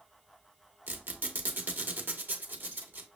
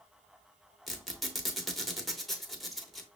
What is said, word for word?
(no speech)